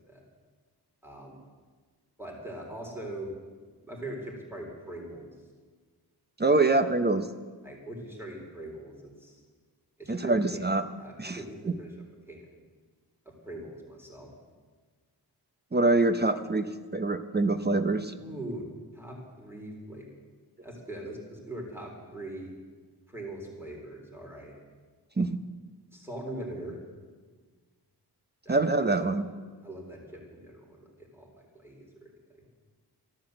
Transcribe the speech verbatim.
Um, but uh, also, my favorite chip is probably Pringles. Oh yeah, Pringles. Like once you start eating Pringles, it's it's It's hard to tricky. stop. I, I couldn't even finish up a can of Pringles myself. What are your top three favorite Pringle flavors? Ooh, top three flavors. That's good. Let's, let's do our top three Pringles flavors. All right. Salt and vinegar. Haven't had that one. I love that chip in general. I'm not getting all like Lay's or anything.